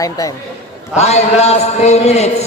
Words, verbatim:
Time, time. Time, last three minutes.